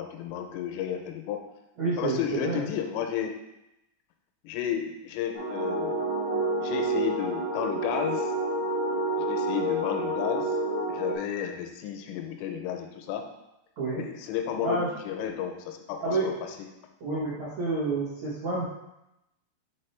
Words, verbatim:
qui demande que j'ai rien fait de bon. Oui, Parce c'est que je c'est vais te vrai. dire, moi j'ai j'ai j'ai euh, j'ai essayé de dans le gaz, j'ai essayé de vendre le gaz, j'avais investi sur les bouteilles de gaz et tout ça. Oui. Ce n'est pas moi-même qui Ah, gérais, donc ça ne s'est pas ah oui, forcément passé. oui, oui, parce que c'est souvent